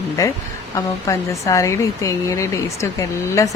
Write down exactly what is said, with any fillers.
ഉണ്ട്. അപ്പോൾ പഞ്ചസാരയുടെ ഈ തേങ്ങയുടെ ടേസ്റ്റൊക്കെ എല്ലാ